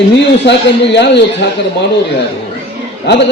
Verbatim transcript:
ನೀವು ಸಾಕಂದ್ರೆ ಯಾರು ಇವತ್ತು ಸಾಕಾರ ಮಾಡೋರು ಯಾರು?